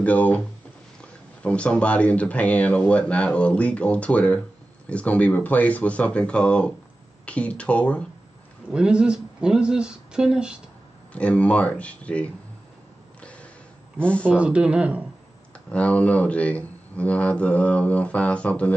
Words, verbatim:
ago from somebody in Japan or whatnot, or a leak on Twitter. It's going to be replaced with something called Kitora. When is this? When is this finished? In March, G. What am I supposed so, to do now? I don't know, G. We're gonna have to. Uh, we're gonna find something.